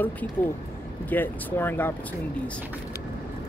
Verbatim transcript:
How do people get touring opportunities?